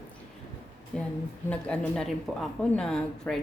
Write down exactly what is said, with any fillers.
Yan, nag-ano na rin po ako, nag-fried